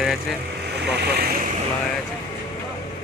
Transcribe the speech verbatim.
গেছে, বকর খোলা হয়ে গেছে।